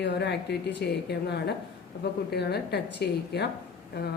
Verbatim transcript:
ഓരോ ആക്ടിവിറ്റി ചെയ്യിക്കുന്നതാണ്. അപ്പോൾ കുട്ടികളെ ടച്ച് ചെയ്യിക്കുക.